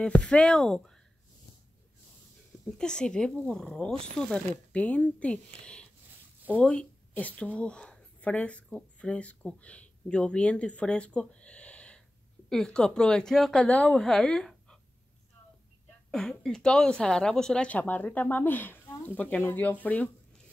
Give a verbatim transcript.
feo. Este se ve borroso de repente. Hoy estuvo fresco, fresco, lloviendo y fresco. Y aproveché que andábamos ahí. Y todos agarramos una chamarrita, mami, porque nos dio frío.